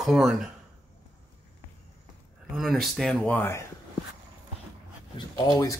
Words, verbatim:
corn. I don't understand why. There's always